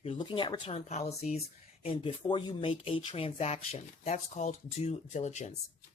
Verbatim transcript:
You're looking at return policies, and before you make a transaction, that's called due diligence.